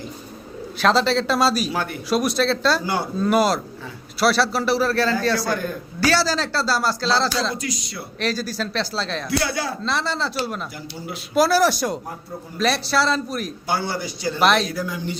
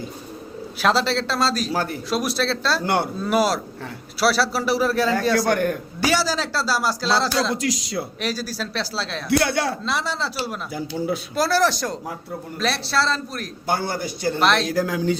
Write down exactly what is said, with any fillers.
সাদা ট্যাগেরটা মাদি, সবুজ ট্যাগেরটা নর। নর ছয় সাত ঘন্টা উড়ার গ্যারান্টি আছে। দিয়া দেন একটা দাম আজকে লারাছাড়া পঁচিশশো। এই যে দিছেন পেস লাগায়া না না না চলবে না, পনেরোশো ব্ল্যাক শাহরানপুরি বাংলাদেশ চ্যালেঞ্জ ভাই।